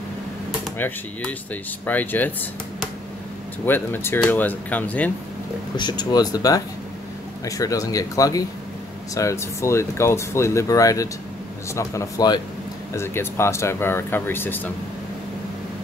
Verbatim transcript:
We actually use these spray jets to wet the material as it comes in, push it towards the back, make sure it doesn't get cluggy, so it's fully, the gold's fully liberated, it's not going to float as it gets passed over our recovery system.